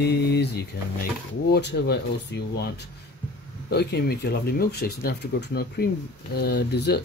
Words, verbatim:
these, you can make whatever else you want. Or you can make your lovely milkshakes. You don't have to go to no cream uh, dessert